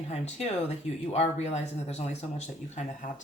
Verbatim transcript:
time too, like you, you are realizing that there's only so much that you kind of have